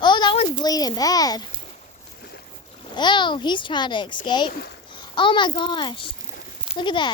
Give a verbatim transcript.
Oh, that one's bleeding bad. Oh, he's trying to escape. Oh my gosh. Look at that.